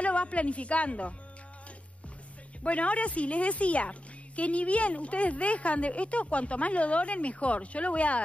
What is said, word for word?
lo vas planificando. Bueno, ahora sí, les decía que ni bien ustedes dejan de... Esto cuanto más lo donen, mejor. Yo lo voy a